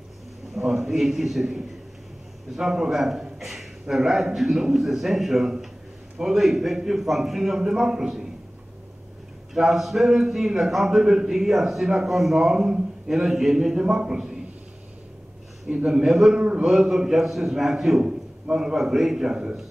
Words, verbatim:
or atheicity. It's not for that. The right to know is essential for the effective functioning of democracy. Transparency and accountability are sine qua non in a genuine democracy. In the memorable words of Justice Matthew, one of our great justices,